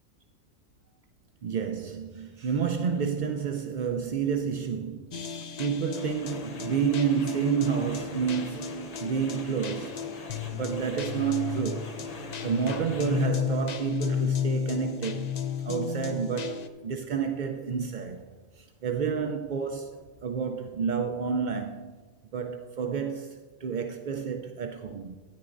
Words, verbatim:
Yes, emotional distance is a serious issue. People think being in same house means being close, but that is not true. The modern world has taught people to stay connected outside but disconnected inside. Everyone posts about love online but forgets to express it at home.